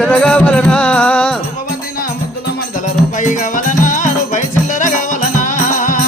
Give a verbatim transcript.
కావాలనా